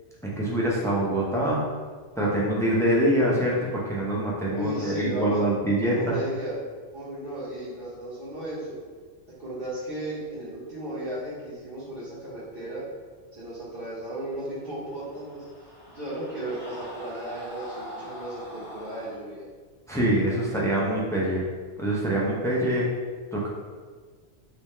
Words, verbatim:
en que subir hasta Bogotá. Tratemos de ir de día, ¿cierto? Para que no nos Uy, matemos sí, en no, la no, no ardilleta. debería. Obvio, no, y no, no solo eso. ¿Te acordás que en el último viaje que hicimos por esa carretera se nos atravesaron unos hipopótamos? Yo no quiero pasar por allá de noche, mucho menos en temporada de lluvia. Sí, eso estaría muy pelle. Eso estaría muy pelle. Toca